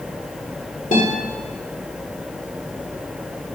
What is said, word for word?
(no speech)